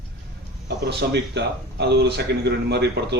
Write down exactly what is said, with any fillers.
அப்புறம் சமிக்தா, அது ஒரு செகண்ட் ஹீரோயின் மாதிரி படத்தில்